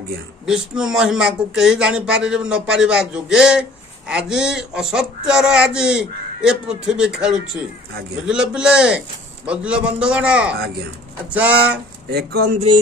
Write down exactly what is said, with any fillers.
विष्णु महिमा को कही जानी पारे न पारिबा जोगे आज असत्यर आज ए पृथ्वी खेलुछि बुझिले पिले बुझिले बंधुगण अच्छा एकंद्री